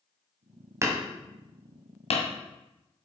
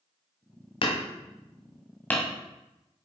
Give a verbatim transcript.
(no speech)